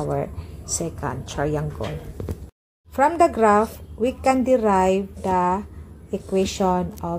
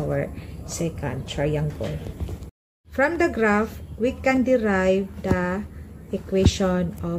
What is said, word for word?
our second triangle. From the graph, we can derive the equation of